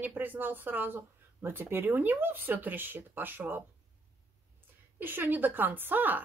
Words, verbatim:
не признал сразу. Но теперь и у него все трещит по швам. Еще не до конца.